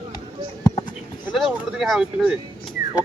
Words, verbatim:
ফেলে দে, উল্টো দিকে, হ্যাঁ ওই ফেলে দে।